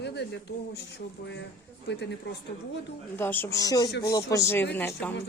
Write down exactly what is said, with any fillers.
Для того, щоб пити не просто воду, да, щоб щось щоб було щось поживне пити, там.